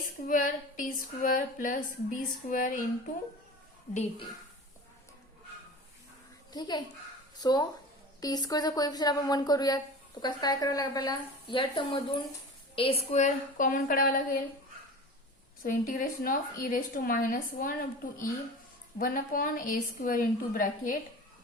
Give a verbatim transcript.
square t square plus b square into dt. ठीक आहे. So T स्क्वेअरचा coefficient आपण one करूयात. तो कसं काय करावं लागेल आपल्याला, या टर्म मधून ए स्क्वेअर कॉमन काढावा लागेल. So integration of E raise to minus one up to E one upon A square into bracket